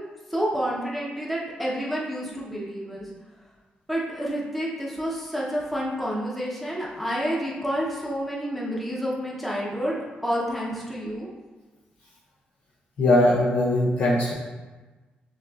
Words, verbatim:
so confidently that everyone used to believe us. But Ritik, this was such a fun conversation. I recalled so many memories of my childhood, all thanks to you. Yeah, uh, thanks.